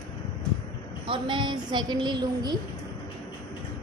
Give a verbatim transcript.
और मैं सेकेंडली लूँगी